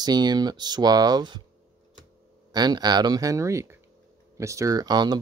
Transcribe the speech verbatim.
Seem Suave, and Adam Henrique, Mister On the